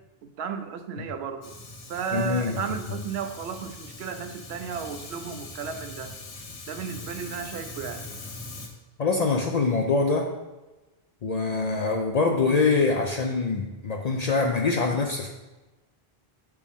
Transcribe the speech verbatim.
وبتتعامل بحُسن نيّة برضه، تمام. فاتعامل بحُسن نيّة وخلاص مش مشكلة الناس التانية وأسلوبهم والكلام من ده، ده بالنسبة لي اللي أنا شايفه يعني. خلاص انا هشوف الموضوع ده و- وبرضه ايه عشان ما اكونش ما اجيش على نفسي